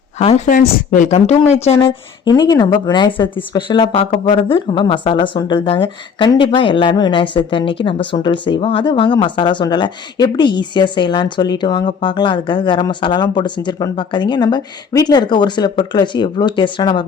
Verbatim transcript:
Hi friends, welcome to my channel. இன்றைக்கி நம்ம விநாயகர் சதுர்த்தி ஸ்பெஷலாக பார்க்க போகிறது நம்ம மசாலா சுண்டல் தாங்க. கண்டிப்பாக எல்லாருமே விநாயகர் சதுர்த்தி அன்றைக்கி நம்ம சுண்டல் செய்வோம். அது வாங்க மசாலா சுண்டலை எப்படி ஈஸியாக செய்யலான்னு சொல்லிட்டு வாங்க பார்க்கலாம். அதுக்காக கரம் மசாலாலாம் போட்டு செஞ்சுருப்போன்னு பார்க்காதீங்க. நம்ம வீட்டில் இருக்க ஒரு சில பொருட்களை வச்சு எவ்வளோ டேஸ்ட்டாக நம்ம